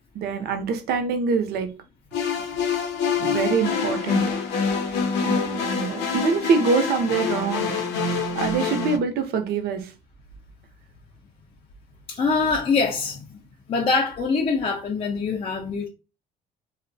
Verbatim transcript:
then understanding is like very important. And uh, even if we go somewhere wrong, uh, they should be able to forgive us. Uh, yes, but that only will happen when you have mutual